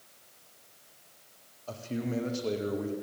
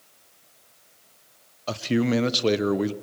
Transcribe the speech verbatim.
A few minutes later, we